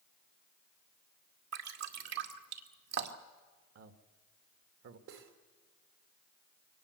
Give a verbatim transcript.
Oh, purple.